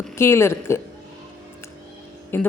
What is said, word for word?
கீழே இருக்குது. இந்த